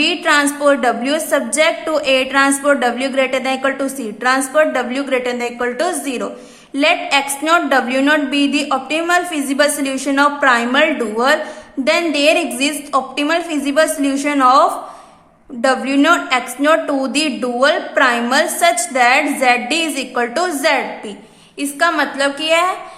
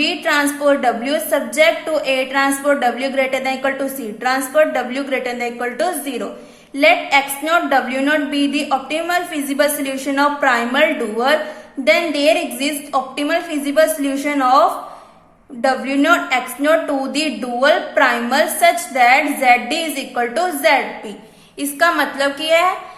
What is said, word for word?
B transport W is subject to A transport W greater than equal to C transport W greater than equal to zero. Let X naught W naught be the optimal feasible solution of primal dual. Then there exists optimal feasible solution of W naught X naught to the dual primal such that Z D is equal to Z T. इसका मतलब क्या है?